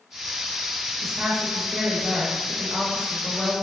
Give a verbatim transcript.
The statues was very dark, but the officers were well